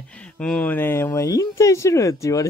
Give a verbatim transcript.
もうね、お前引退しろよって言われ